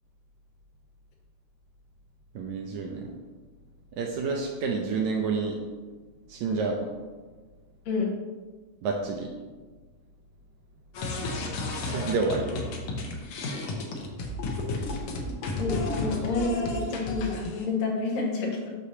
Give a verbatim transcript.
余命じゅうねん。え、それはしっかりじゅうねんごに死んじゃうの？うん。バッチリ。で終わり。うん、終わりがめっちゃ気になる。ネタバレになっちゃうけど。